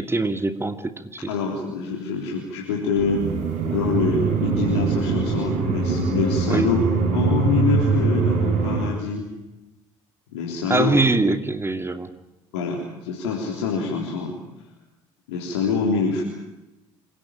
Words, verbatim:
mais je l'ai pas en tête tout de suite. Alors, je je je je peux te alors le le titre de cette chanson, Les Les Oui. Salauds ont mis le feu dans mon paradis. Les Ah salauds oui, OK, oui, je vois. voilà, c'est ça c'est ça la chanson. Les salauds ont mis le feu.